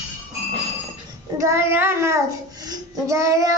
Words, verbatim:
Dayanır, dayanır.